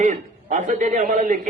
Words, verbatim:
असं त्याने आम्हाला लेखी